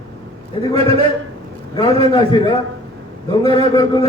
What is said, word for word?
ఎందుకు పెట్టలే? గాంధీ కాసిరా దొంగ కొడుకున్న